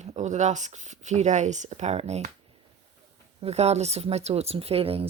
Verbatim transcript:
or the last few days apparently, regardless of my thoughts and feelings.